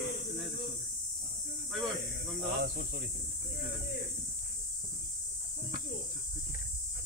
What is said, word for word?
아, 소리 소리.